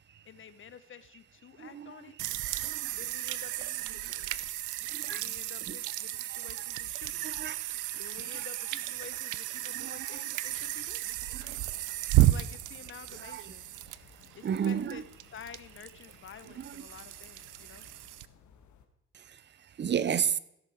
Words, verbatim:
and they manifest you to act on it, then we end up in these incidents. Then we end up with, with situations of shooting. Then we end up with situations with people doing things that they should be doing. It's like it's the amalgamation. It's the fact that society nurtures violence in a lot of things, you know? Yes.